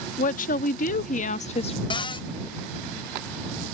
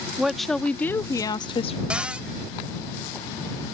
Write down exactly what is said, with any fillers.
"What shall we do?" he asked his friend.